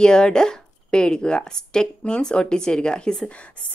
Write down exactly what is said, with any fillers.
Beard പേടിക്കുക. സ്റ്റെക്ക് means ഒട്ടിച്ചേരുക. His